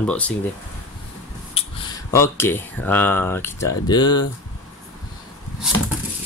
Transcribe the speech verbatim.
unboxing dia. Okey, uh, kita ada